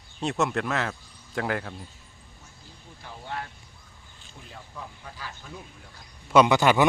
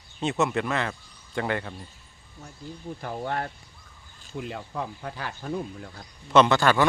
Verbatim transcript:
มีความเปลี่ยนมาจังใดครับนี่มาที่ผู้เฒ่าว่าคุณแล้วพร้อมพระธาตุพนมแล้วครับพร้อมพระธาตุพนม